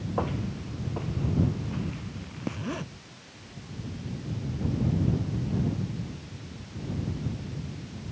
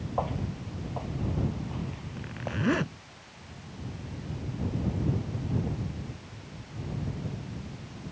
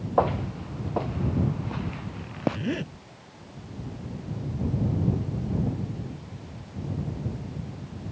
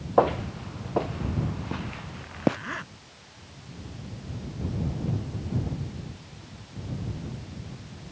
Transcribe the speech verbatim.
(no speech)